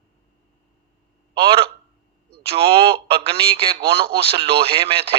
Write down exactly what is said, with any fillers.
और जो अग्नि के गुण उस लोहे में थे